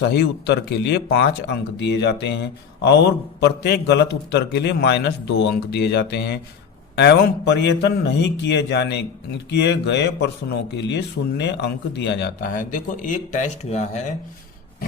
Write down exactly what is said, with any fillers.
सही उत्तर के लिए पाँच अंक दिए जाते हैं और प्रत्येक गलत उत्तर के लिए माइनस दो अंक दिए जाते हैं एवं प्रयत्न नहीं किए जाने किए गए प्रश्नों के लिए शून्य अंक दिया जाता है। देखो एक टेस्ट हुआ है